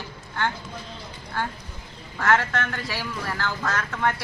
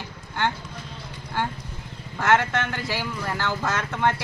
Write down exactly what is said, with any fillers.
ಭಾರತ ಅಂದ್ರೆ ಜೈ ನಾವು ಭಾರತ ಮಾತೆ